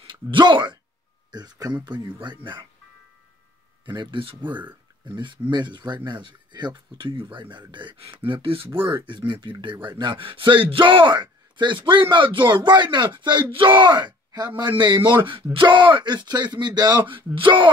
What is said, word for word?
Joy is coming for you right now. And if this word and this message right now is helpful to you right now today, and if this word is meant for you today right now, say joy. Say, scream out joy right now. Say joy. Have my name on it. Joy is chasing me down. Joy.